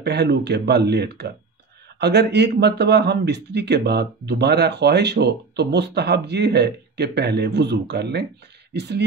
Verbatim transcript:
पहलू के बल लेटकर। अगर एक मरतबा हम बिस्तरी के बाद दोबारा ख्वाहिश हो तो मुस्तहब ये है कि पहले वुज़ू कर लें। इसलिए